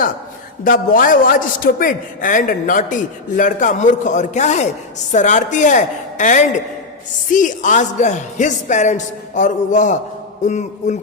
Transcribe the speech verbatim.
The boy was stupid and naughty, लड़का मूर्ख और क्या है, शरारती है। And C asked his parents, और वह उन उन